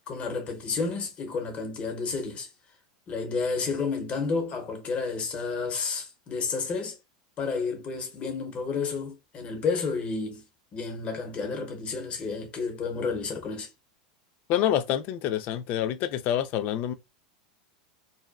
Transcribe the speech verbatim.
con las repeticiones y con la cantidad de series. La idea es irlo aumentando a cualquiera de estas, de estas tres para ir pues viendo un progreso en el peso y, y en la cantidad de repeticiones que, que podemos realizar con ese. Suena bastante interesante. Ahorita que estabas hablando,